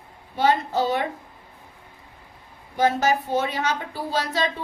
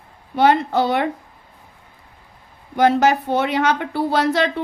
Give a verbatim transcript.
one over one by four, यहाँ पर to one सा टू